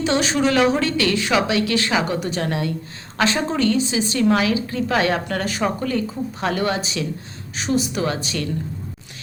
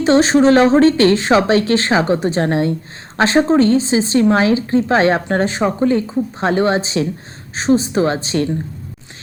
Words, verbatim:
তো সুরলহরীতে সবাইকে স্বাগত জানাই। আশা করি শ্রী শ্রী মায়ের কৃপায় আপনারা সকলে খুব ভালো আছেন, সুস্থ আছেন।